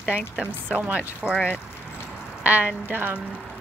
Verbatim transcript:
Thanked them so much for it. And um,